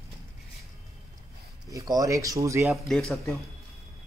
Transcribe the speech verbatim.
एक और एक शूज़ ये आप देख सकते हो,